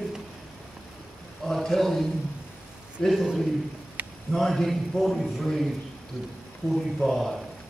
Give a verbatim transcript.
I tell him Italy, nineteen forty-three to forty-five.